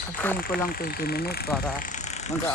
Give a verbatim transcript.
Asayin ko lang twenty minutes para mag